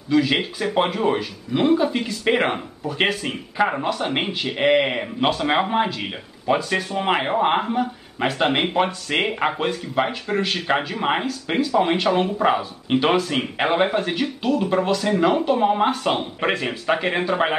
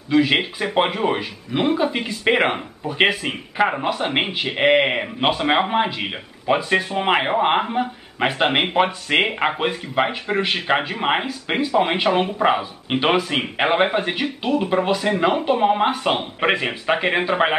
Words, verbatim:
do jeito que você pode hoje. Nunca fique esperando, porque assim, cara, nossa mente é nossa maior armadilha. Pode ser sua maior arma, mas também pode ser a coisa que vai te prejudicar demais, principalmente a longo prazo. Então assim, ela vai fazer de tudo para você não tomar uma ação. Por exemplo, você está querendo trabalhar